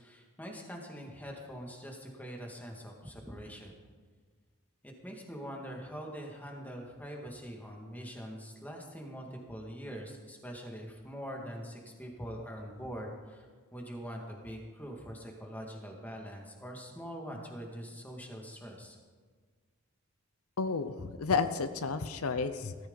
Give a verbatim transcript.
noise-canceling headphones just to create a sense of separation. It makes me wonder how they handle privacy on missions lasting multiple years, especially if more than six people are on board. Would you want a big crew for psychological balance or a small one to reduce social stress? Oh, that's a tough choice.